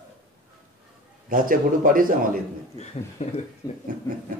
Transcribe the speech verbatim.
दहाच्या पुढे पाठीच आम्हाला येत नाही.